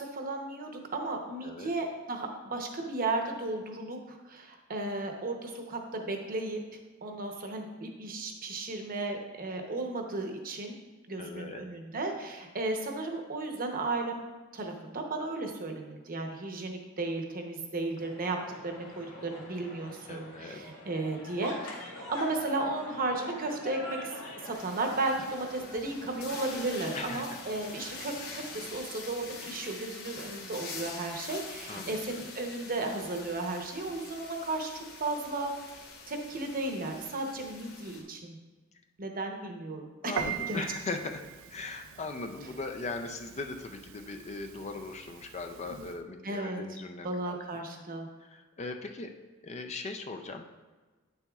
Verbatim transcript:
falan yiyorduk ama Evet. midye daha başka bir yerde doldurulup, eee, orada sokakta bekleyip ondan sonra, hani, bir piş pişirme, eee, olmadığı için gözümün Evet. önünde, eee, sanırım o yüzden ailem tarafından bana öyle söylenildi. Yani, hijyenik değil, temiz değildir, ne yaptıklarını, ne koyduklarını bilmiyorsun, Evet. eee, diye. Ama mesela onun haricinde köfte ekmek s satanlar belki domatesleri yıkamıyor olabilirler ama, eee, işte, köf köftesi o sırada orada pişiyor, gözünün önünde oluyor her şey. Hı Eee, hı. senin önünde hazırlıyor her şeyi. O yüzden ona karşı çok fazla tepkili değillerdi. Sadece midye için. Neden bilmiyorum. Vardı gerçekten. Anladım. Bu da, yani, sizde de tabii ki de bir, eee, duvar oluşturmuş galiba, eee, midye ve et Evet, ürünlerine balığa karşı. karşı da. Eee, peki, eee, şey soracağım